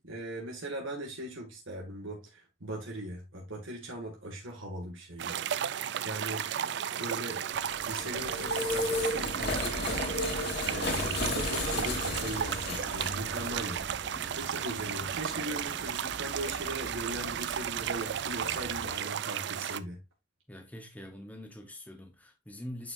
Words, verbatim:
Ee, mesela ben de şeyi çok isterdim, bu bateriye. Bak, bateri çalmak aşırı havalı bir şey ya. Yani böyle bir şey mükemmel. Çok çok özeniyorum. Keşke bir ömür çocukluktan böyle şeylere yönlendirilseydim ya da yaptım yapsaydım da Allah fark etseydi. Ya keşke ya, bunu ben de çok istiyordum. Bizim lise